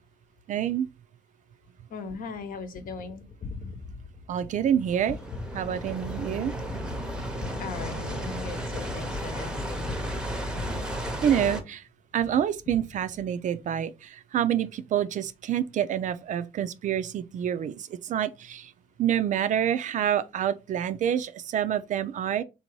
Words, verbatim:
Hey, Oh, hi, how is it doing? all good in here. How about in you? All right, I'm good too. Thanks for asking. You know, I've always been fascinated by how many people just can't get enough of conspiracy theories. It's like no matter how outlandish some of them are,